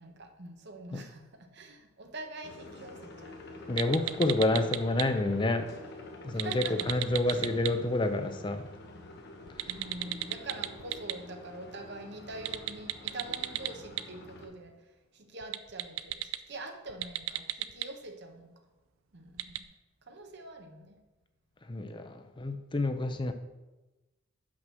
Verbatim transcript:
なんか、うん、そういうのお互い引き寄せちゃう。いや、僕こそバランスがないのにね、その結構感情が過ぎる男だからさ。うん、だからこそ、だからお互い似たように、似た者同士っていうことで引き合っちゃう。引き合ってはないのか、引き寄せちゃうのか。うん、可能性はあるよね。いや、本当におかしいな。